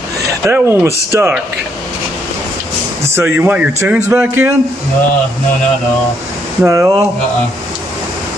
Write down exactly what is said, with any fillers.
That one was stuck. So you want your tunes back in? Uh, no, not at all. Not at all? Uh-uh.